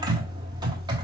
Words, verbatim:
(no speech)